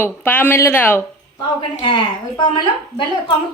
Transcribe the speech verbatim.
পা মেলে দাও, পা ওখানে, হ্যাঁ ওই পা মেলো, বেলে কম